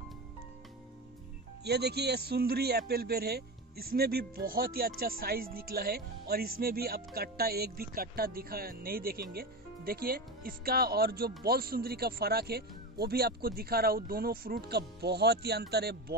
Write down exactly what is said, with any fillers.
ये देखिए ये सुंदरी एप्पल पेड़ है, इसमें भी बहुत ही अच्छा साइज निकला है और इसमें भी अब कट्टा एक भी कट्टा दिखा नहीं देखेंगे। देखिए इसका और जो बॉल सुंदरी का फर्क है वो भी आपको दिखा रहा हूँ। दोनों फ्रूट का बहुत ही अंतर है।